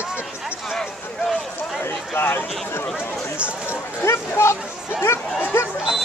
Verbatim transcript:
Hip hop, hip hip.